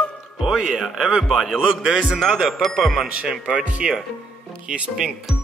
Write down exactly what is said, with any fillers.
Oh yeah, everybody, look, there is another Peppermint shrimp right here. He's pink.